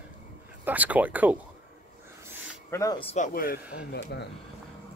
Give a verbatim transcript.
That's quite cool. Pronounce that word on that band.